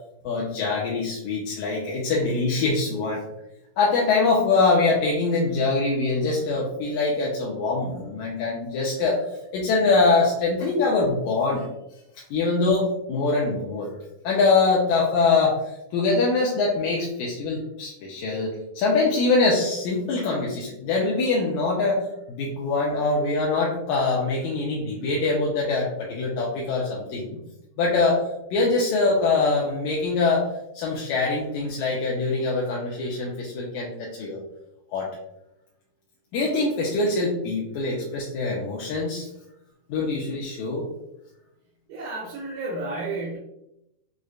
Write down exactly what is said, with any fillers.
Oh, jaggery sweets, like it's a delicious one. At the time of uh, we are taking the jaggery, we are just uh, feel like it's a warm moment and just uh, it's an uh, strengthening our bond, even though more and more. And uh, the uh, togetherness that makes festival special. Sometimes even a simple conversation. There will be a not a big one, or we are not uh, making any debate about that uh, particular topic or something. But uh, we are just uh, uh, making uh, some sharing things like uh, during our conversation, festival can touch your heart. Do you think festivals help people express their emotions? Don't usually show. Yeah, absolutely right.